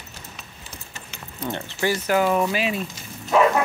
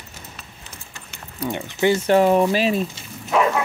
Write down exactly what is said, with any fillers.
There's Rizzo, Manny.